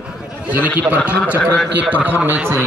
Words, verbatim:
यानी कि प्रथम चक्र के प्रथम मैच से